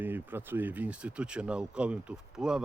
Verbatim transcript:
Pracuję w Instytucie Naukowym tu w Puławach.